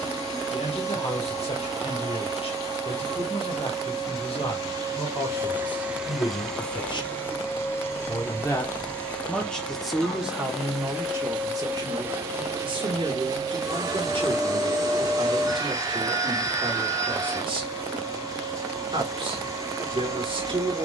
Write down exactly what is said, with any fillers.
He entered the house at such a tender age that he could not have acted in design nor artfulness in winning affection. More than that, much that sailors have no knowledge of in such an age is familiar to drunken children of other intellectual and higher classes. Perhaps there was still